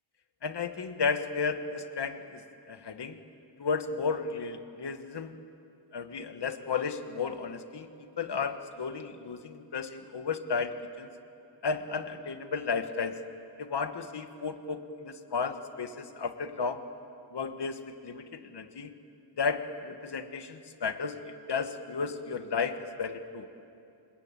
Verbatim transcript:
And I think that's where this trend is uh, heading towards more real- realism, uh, re- less polish, more honesty. People are slowly losing interest in overstyled kitchens and unattainable lifestyles. They want to see food cooked in the small spaces after long work days with limited energy. That representation matters. It tells viewers your life is valid too.